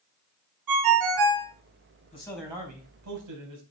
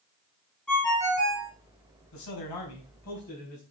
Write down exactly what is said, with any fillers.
The Southern Army, posted in this